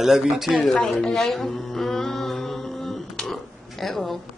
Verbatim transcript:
I love you too. Okay, I love you. Mm. Uh-oh.